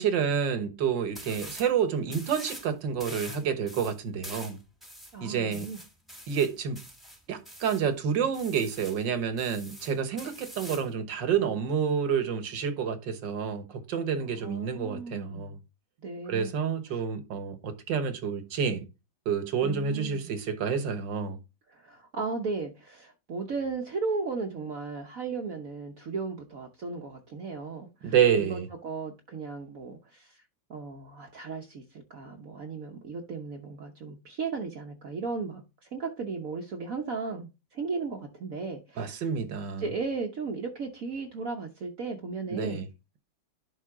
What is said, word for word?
실은 또 이렇게 새로 좀 인턴십 같은 거를 하게 될 것 같은데요. 아 이제 네. 이게 지금 약간 제가 두려운 게 있어요. 왜냐하면은 제가 생각했던 거랑은 좀 다른 업무를 좀 주실 것 같아서 걱정되는 게 좀 있는 것 아. 같아요. 네. 그래서 좀 어 어떻게 하면 좋을지 그 조언 좀 해 주실 수 음. 있을까 해서요. 아 네. 뭐든 새로운 거는 정말 하려면은 두려움부터 앞서는 것 같긴 해요. 네. 이것저것 그냥 뭐 어 '아 잘할 수 있을까?' 뭐 아니면 '이것 때문에 뭔가 좀 피해가 되지 않을까?' 이런 막 생각들이 머릿속에 항상 생기는 것 같은데 이제 맞습니다. 예 좀 이렇게 뒤돌아봤을 때 보면은 네.